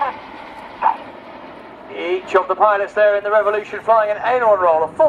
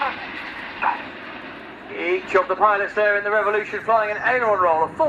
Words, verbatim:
Each of the pilots there in the Revolution flying an aileron roll. A full